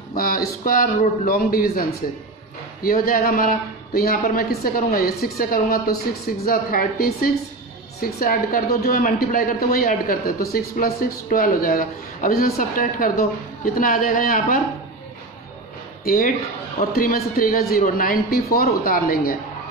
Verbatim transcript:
Square root long division से, ये हो जाएगा हमारा। तो यहाँ पर मैं किससे करूँगा, ये सिक्स से करूँगा, तो सिक्स सिक्स जा थर्टी सिक्स, सिक्स से ऐड कर दो, जो है मल्टीप्लाई करते वही ऐड करते हैं, तो सिक्स प्लस सिक्स ट्वेल्व हो जाएगा। अब इसमें सब्ट्रैक्ट कर दो, कितना आ जाएगा यहाँ पर एट, और थ्री में से थ्री का जीरो, नाइन्टी फोर उतार लेंगे।